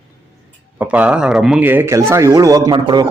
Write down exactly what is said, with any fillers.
ಪಾಪ ಅವ್ರ ಅಮ್ಮಂಗೆ ಕೆಲಸ ಇವಳು ಹೋಗಿ ಮಾಡ್ಕೊಡ್ಬೇಕು.